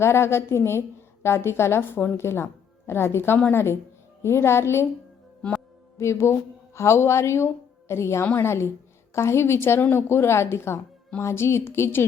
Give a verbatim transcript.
रागारागात तिने राधिकाला फोन केला. राधिका म्हणाली, ही darling Bebo, how are you? Riya म्हणाली, काही विचारू नको राधिका, माझी इतकी चिड